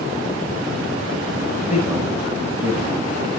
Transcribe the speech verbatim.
Rico.